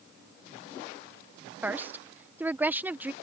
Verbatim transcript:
First, the regression of dreams